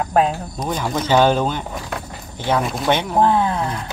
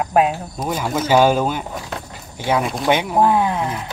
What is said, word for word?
Mặt bàn không? Muối là không có sơ luôn á. Cái dao này cũng bén. Wow.